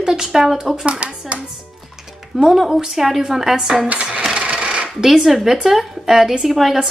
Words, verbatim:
Vintage palette, ook van Essence. Mono oogschaduw van Essence. Deze witte, uh, deze gebruik ik als